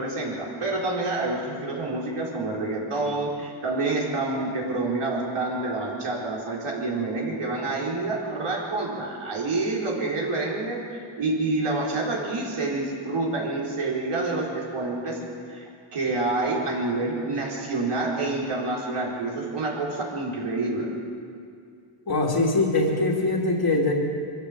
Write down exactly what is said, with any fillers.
presenta, pero también hay otros estilos de músicas como el reggaetón, también están que predomina bastante la bachata, la salsa y el merengue que van a ir a correr contra ahí lo que es el merengue y, y la bachata aquí se disfruta y se diga de los exponentes que hay a nivel nacional e internacional y eso es una cosa increíble. Wow, sí, sí, es que fíjate que